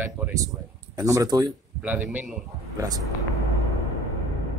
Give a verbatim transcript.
Por eso, ¿el nombre tuyo? Vladimir Núñez. Gracias.